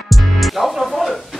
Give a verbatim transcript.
Lauf nach vorne!